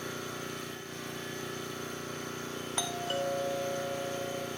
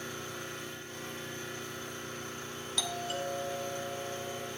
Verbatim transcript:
(no speech)